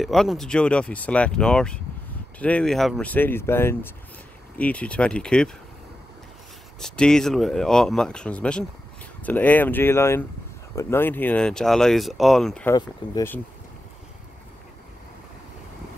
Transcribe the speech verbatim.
Welcome to Joe Duffy Select North. Today we have a Mercedes-Benz E two twenty Coupe. It's diesel with an automatic transmission. It's an A M G line with nineteen inch alloys, all in perfect condition.